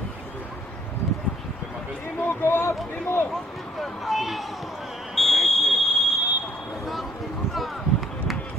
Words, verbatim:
Timo, go up, Timo!